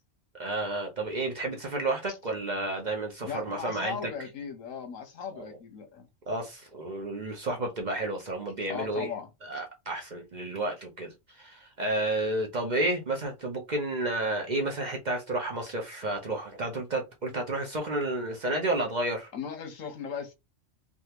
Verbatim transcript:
آه طب ايه، بتحب تسافر لوحدك ولا دايما تسافر لا مع مثلا مع اصحابي عيلتك؟ اكيد، اه مع اصحابي اكيد، لا. أص الصحبة بتبقى حلوة صراحة، هما اه بيعملوا ايه طبعا. آه، أحسن للوقت وكده. آه طب ايه مثلا، طب ممكن آه ايه مثلا حتة عايز تروح مصيف، هتروح انت قلت قلت هتروح السخنة السنة دي ولا هتغير؟ اما اروح السخنه بقى